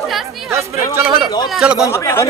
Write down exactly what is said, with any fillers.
दस मिनट चलो चलो बंद